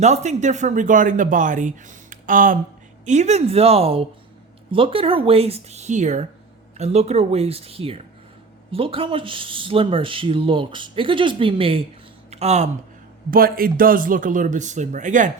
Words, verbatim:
Nothing different regarding the body. Um, even though, look at her waist here and look at her waist here. Look how much slimmer she looks. It could just be me, um, but it does look a little bit slimmer. Again,